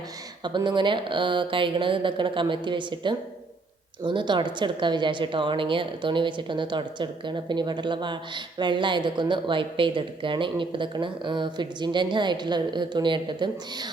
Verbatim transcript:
അപ്പം ഒന്നിങ്ങനെ കഴുകണത് ഇതൊക്കെ കമഴ്ത്തി വെച്ചിട്ട് ഒന്ന് തുടച്ചെടുക്കാൻ വിചാരിച്ചിട്ടോ, ഉണങ്ങിയ തുണി വെച്ചിട്ടൊന്ന് തുടച്ചെടുക്കുകയാണ്. അപ്പം ഇനി ഇവിടെയുള്ള വെള്ളം ഇതൊക്കെ ഒന്ന് വൈപ്പ് ചെയ്തെടുക്കുകയാണ്. ഇനിയിപ്പോൾ ഇതൊക്കെ ഫ്രിഡ്ജിൻ്റെ തന്നെ ആയിട്ടുള്ള തുണി എടുത്തത്